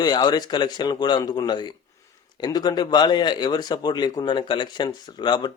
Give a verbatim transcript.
Average collection కూడా అందుకున్నది. ఎందుకంటే బాలయ్య ఎవరి సపోర్ట్ లేకుండానే కలెక్షన్స్ రాబట్